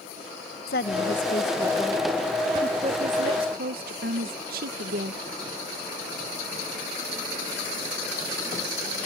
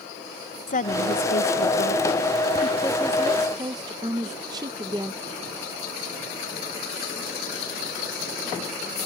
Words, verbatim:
Suddenly his face got white. He put his lips close on his cheek again.